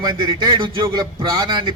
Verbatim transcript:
మంది రిటైర్డ్ ఉద్యోగుల ప్రాణాన్ని